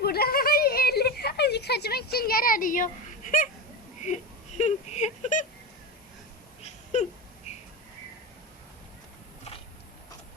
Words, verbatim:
Burada eli hadi kaçmak için yer arıyor.